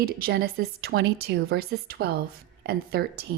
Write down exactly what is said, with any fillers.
Read Genesis twenty-two, verses twelve and thirteen.